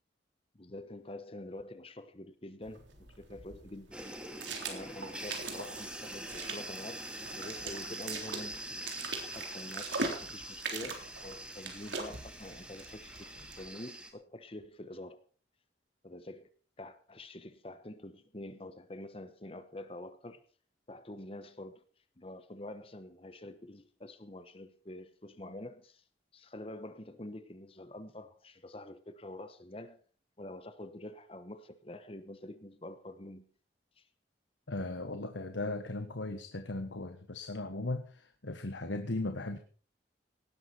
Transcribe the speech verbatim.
بالذات انت عايز تعمل دلوقتي مشروع كبير جدا وفكره كويسه جدا. آه، انا شايف بصراحه مستقبل الدكتوراه جامعات غير كويسين قوي هم احسن الناس، مفيش مشكله. هو التمييز ده اصلا انت بتخش في التمييز وتحتاج شريك في الاداره، فتحتاج تحت الشريك تحت انتوا الاثنين، او تحتاج مثلا اثنين او ثلاثه او اكتر تحتهم ناس برضه، اللي هو كل واحد مثلا هيشارك بنسبه اسهم وهيشارك بفلوس معينه. بس خلي بالك برضه انت تكون ليك النسبه الاكبر عشان انت صاحب الفكره وراس المال، ولو هتاخد ربح او مكسب في الاخر يبقى انت ليك نسبه اكبر منه. آه والله، آه، ده كلام كويس، ده كلام كويس. بس أنا عموما في الحاجات دي ما بحب